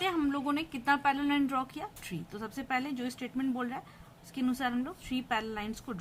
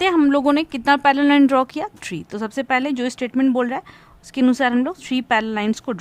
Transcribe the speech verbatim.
सकते हैं हम लोगों ने कितना पैरेलल लाइन ड्रॉ किया, थ्री। तो सबसे पहले जो स्टेटमेंट बोल रहा है उसके अनुसार हम लोग थ्री पैरेलल लाइन्स को